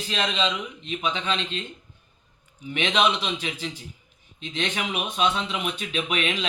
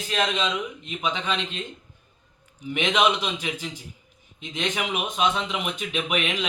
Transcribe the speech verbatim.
కేసీఆర్ గారు ఈ పథకానికి మేధావులతో చర్చించి ఈ దేశంలో స్వాతంత్రం వచ్చి డెబ్బై ఏళ్ళ